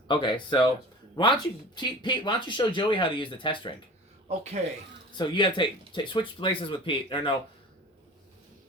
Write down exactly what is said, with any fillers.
Okay, so why don't you, Pete? Why don't you show Joey how to use the test drink? Okay. So you gotta take, take switch places with Pete, or no?